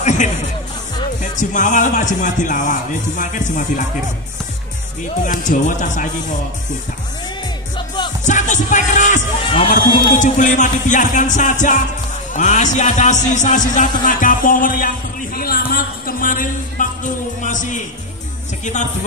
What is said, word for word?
Nek Jumawal Pak Jumadi lawal, nek Jumaket Jumadi lakir. Hitungan Jawa cah saiki kok godak. Satu spek keras. Nomor punggung tujuh puluh lima dibiarkan saja. Masih ada sisa-sisa tenaga power yang terlihat. Lama kemarin waktu masih sekitar